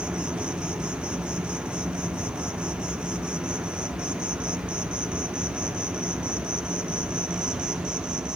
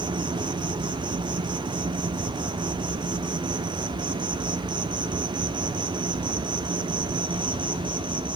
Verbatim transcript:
(no speech)